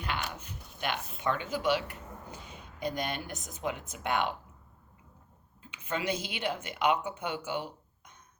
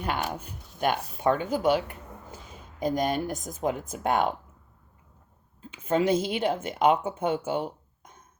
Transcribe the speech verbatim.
have that part of the book, and then this is what it's about. From the heat of the Acapulco